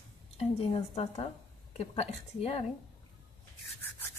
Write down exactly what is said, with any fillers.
عندي ناس داتا كيبقى اختياري.